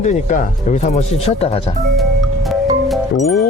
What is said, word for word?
힘드니까 여기서 한번 쉬, 쉬었다 가자. 오